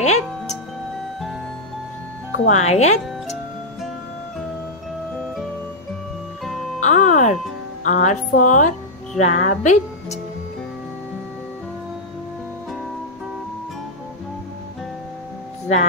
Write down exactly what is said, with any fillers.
Quiet, quiet. R, R for rabbit. Rabbit.